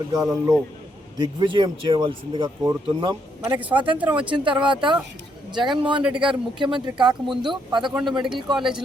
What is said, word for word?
వర్గాలలో దిగ్విజయం చేయవలసిందిగా కోరుతున్నాం. మనకి స్వాతంత్రం వచ్చిన తర్వాత జగన్మోహన్ రెడ్డి గారు ముఖ్యమంత్రి కాకముందు పదకొండు మెడికల్ కాలేజ్